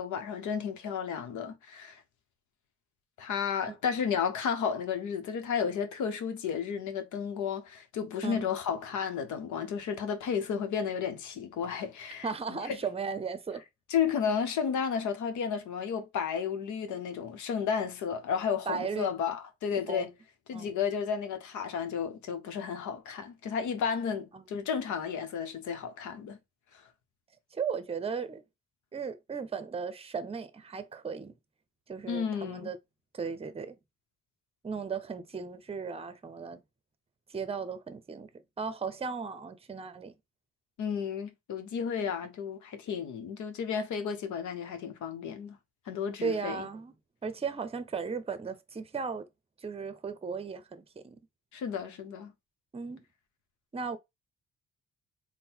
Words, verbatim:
晚上真挺漂亮的。它但是你要看好那个日子，就是它有一些特殊节日，那个灯光就不是那种嗯，好看的灯光，就是它的配色会变得有点奇怪。哈哈哈，什么样的颜色？就是可能圣诞的时候，它会变得什么又白又绿的那种圣诞色，然后还有红白绿色吧，对对对，红，这几嗯个就在那个塔上就就不是很好看，就它一般的啊。就是正常的颜色是最好看的。其实我觉得日日本的审美还可以，就是他们嗯，的对对对，弄得很精致啊什么的，街道都很精致啊，好向往啊去那里。嗯，有机会啊，就还挺，就这边飞过去，我感觉还挺方便的，很多直对飞。呀，而且好像转日本的机票就是回国也很便宜。是的，是的。嗯，那